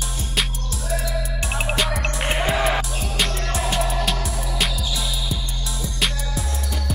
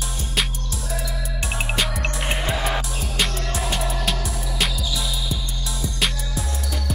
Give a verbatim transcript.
(no speech)